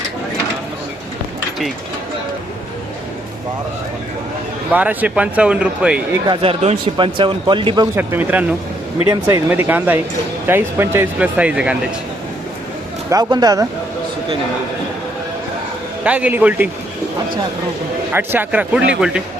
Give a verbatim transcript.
ठीक, बाराशे पंचावन्न रुपये, एक हजार दोनशे पंचावन्न. क्वालिटी बघू शकता मित्रांनो, मीडियम साईजमध्ये कांदा आहे. चाळीस पंचेचाळीस प्लस साईज आहे कांद्याची. गाव कोणता दादा? काय गेली गोल्टी? आठशे अकरा. कुठली गोल्टी?